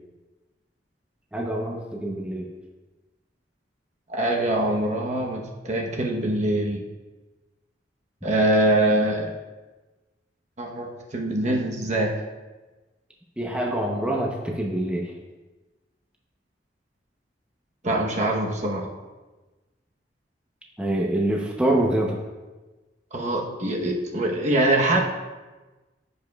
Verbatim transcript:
حاجة عمرها بتتاكل بالليل. حاجة عمرها بتتاكل بالليل. آه... عمرها بتتاكل بالليل ازاي؟ في حاجة عمرها تتاكل بالليل. لا مش عارف بصراحة. هي اللي فطار وغدا. غ... ي- يعني حاجة